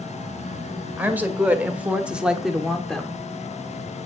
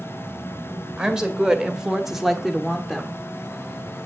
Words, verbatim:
Arms are good, and Florence is likely to want them.